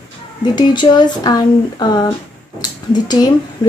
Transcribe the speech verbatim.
The teachers and uh, the team